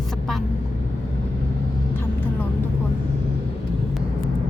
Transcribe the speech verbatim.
สปันทำถนนทุกคน